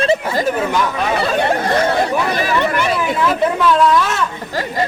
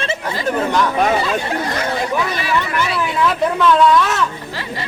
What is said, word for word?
பெருமாளா